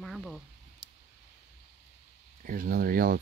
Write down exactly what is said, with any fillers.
Marble. Here's another yellow